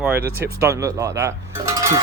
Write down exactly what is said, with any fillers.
Sorry, the tips don't look like that.